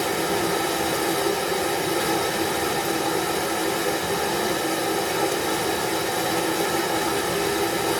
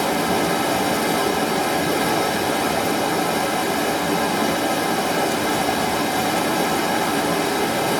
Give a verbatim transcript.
(no speech)